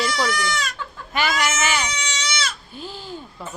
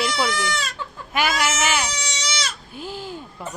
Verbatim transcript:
বের করবে। হ্যাঁ হ্যাঁ হ্যাঁ বাবা